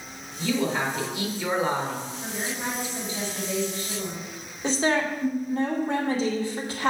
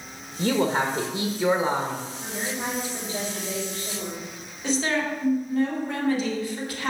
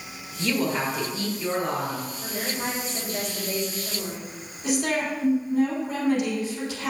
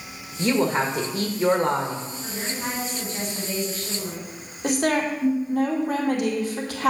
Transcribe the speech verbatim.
You will have to eat your lie. Your Bible suggests a basic chore. Is there no remedy for